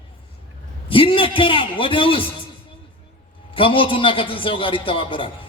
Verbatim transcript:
ይነከራል ወደ ውስጥ ከሞቱና ከትንሣኤው ጋር ይተባበራል።